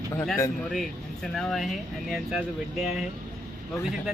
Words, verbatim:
विलास मोरे यांचं नाव आहे आणि यांचा आज बर्थडे आहे. बघू शकता